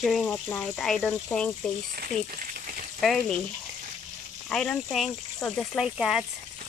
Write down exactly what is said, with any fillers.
during at night. I don't think they sleep early. I don't think so. Just like cats,